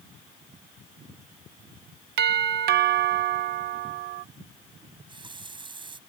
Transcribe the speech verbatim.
(no speech)